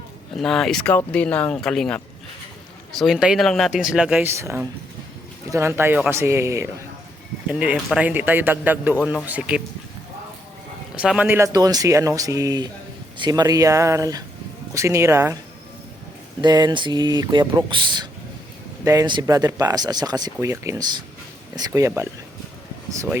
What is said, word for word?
na scout din ng Kalingap. So hintayin na lang natin sila guys. Um, dito lang tayo kasi hindi, para hindi tayo dagdag doon, no, sikip. Kasama nila doon si ano si si Maria Cusinera, then si Kuya Brooks, then si Brother Paas at saka si Kuya Kins, si Kuya Bal. So ayun.